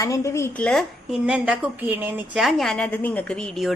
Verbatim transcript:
ഞാൻ എന്റെ വീട്ടില് ഇന്ന് എന്താ കുക്ക് ചെയ്യണേന്ന് വെച്ചാൽ ഞാനത് നിങ്ങൾക്ക് വീഡിയോ